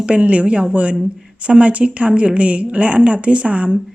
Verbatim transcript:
เป็นหลิวเหยาเวินสมาชิกไทม์หยุดลีกและอันดับที่สาม